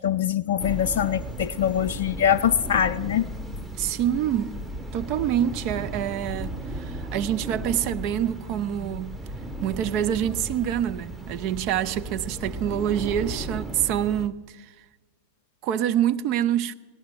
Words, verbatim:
estão desenvolvendo essa tecnologia avançarem, né? Sim, totalmente. É, é, a gente vai percebendo como muitas vezes a gente se engana, né? A gente acha que essas tecnologias são coisas muito menos